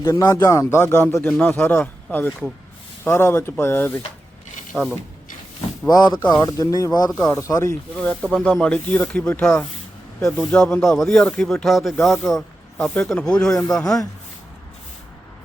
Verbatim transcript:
ਜਿੰਨਾ ਜਹਾਨ ਦਾ ਗੰਦ ਜਿੰਨਾ ਸਾਰਾ ਆ ਵੇਖੋ ਸਾਰਾ ਵਿੱਚ ਪਾਇਆ ਇਹਦੇ। ਆ ਲੋ ਬਾਦ ਘਾਟ ਜਿੰਨੀ ਬਾਦ ਘਾਟ ਸਾਰੀ। ਜਦੋਂ ਇੱਕ ਬੰਦਾ ਮਾੜੀ ਚੀਜ਼ ਰੱਖੀ ਬੈਠਾ ਤੇ ਦੂਜਾ ਬੰਦਾ ਵਧੀਆ ਰੱਖੀ ਬੈਠਾ ਤੇ ਗਾਹਕ ਆਪੇ ਕਨਫਿਊਜ਼ ਹੋ ਜਾਂਦਾ ਹੈ।